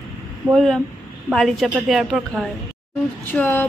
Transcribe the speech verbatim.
বললাম বালি চাপা দেওয়ার পর খাওয়াবে। দুধ চপ